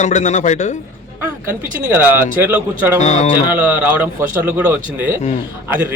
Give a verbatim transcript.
కనబడిందన్న fight కనిపించింది కదా, chair లో కూర్చోవడం, జనాలు రావడం, పోస్టర్లు కూడా వచ్చింది. అది